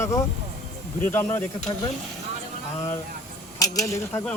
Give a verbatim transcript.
ভিডিওটা আপনারা দেখতে থাকবেন আর থাকবেন দেখতে থাকবেন।